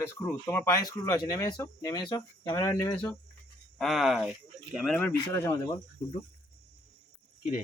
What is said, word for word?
Screw, তোমার পায়ে স্ক্রুগুলো আছে, নেমে এসো নেমে এসো ক্যামেরাম্যান নেমে এসো। হ্যাঁ ক্যামেরাম্যান বিশাল আছে আমাদের, বল গুড্ডু।